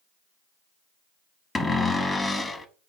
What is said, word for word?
(no speech)